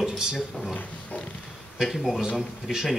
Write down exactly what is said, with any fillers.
всех норм. Таким образом, решение